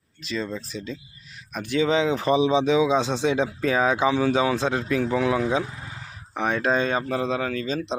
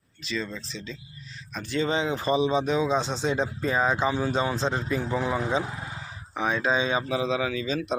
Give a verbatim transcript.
Geo bag setting. আর geo bag ফল বাদেও গাছ আছে, এটা কামরুজ্জামান স্যারের পিং পং লঙ্গান, এটাই আপনারা যারা নেবেন তারা